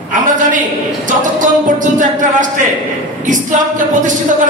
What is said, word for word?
আমরা জানি যতক্ষণ পর্যন্ত একটা রাষ্ট্রে ইসলামকে প্রতিষ্ঠিত করা